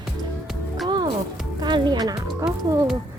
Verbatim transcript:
ก็การเรียนอะก็คือ